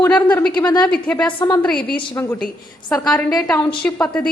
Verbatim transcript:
പുനർനിർമ്മിക്കുമെന്ന് വിദ്യാഭ്യാസ മന്ത്രി വി ശിവൻകുട്ടി. സർക്കാരിന്റെ ടൌൺഷിപ്പ് പദ്ധതി